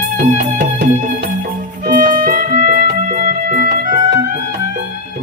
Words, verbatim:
(no speech)